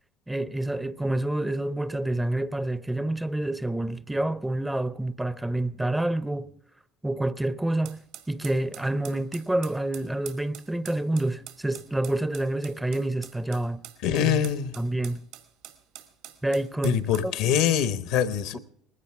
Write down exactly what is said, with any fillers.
eh, esa, eh, como eso, esas bolsas de sangre, parce, que ella muchas veces se volteaba por un lado como para calentar algo o cualquier cosa y que al momentico, a, lo- al- a los veinte treinta segundos, se- las bolsas de sangre se caían y se estallaban también. Ve ahí Pero ¿y con... por qué? O sea, es-